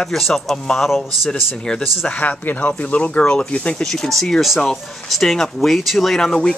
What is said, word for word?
Have yourself a model citizen here. This is a happy and healthy little girl. If you think that you can see yourself staying up way too late on the weekend,